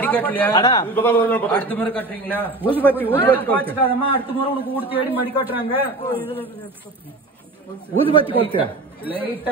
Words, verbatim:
அடுத்த முறை கட்டுறீங்களா? ஊதுபத்தி ஊதுபத்தி காதமா அடுத்த முறை உனக்கு ஊர் தேடி மடி காட்டுறாங்க. ஊதுபத்தி லைட்டா